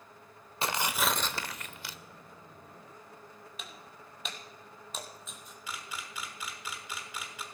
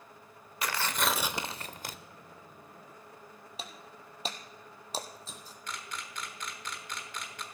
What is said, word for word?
(no speech)